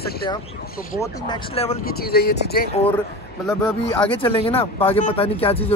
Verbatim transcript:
सकते हैं आप, तो बहुत ही नेक्स्ट लेवल की चीज़ है ये चीज़ें। और मतलब अभी आगे चलेंगे ना, आगे पता नहीं क्या चीज़